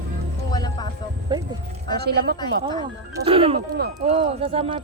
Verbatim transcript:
Kung walang pasok. Pwede. O sila makuma. Oo. O sila makuma. Oo, sasama